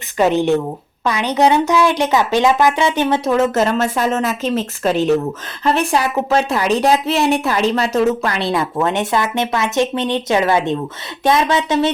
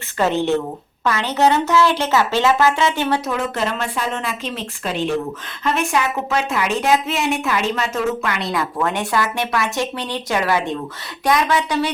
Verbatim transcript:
Mix કરી લેવું. પાણી ગરમ થાય એટલે કાપેલા પાત્રા તેમાં થોડો ગરમ મસાલો નાખી મિક્સ કરી લેવું. હવે શાક ઉપર થાળી રાખવી અને થાળીમાં થોડુંક પાણી નાખવું અને શાકને પાંચેક મિનિટ ચડવા દેવું. ત્યારબાદ તમે